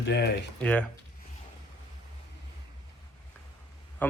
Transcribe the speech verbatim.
Day. Yeah.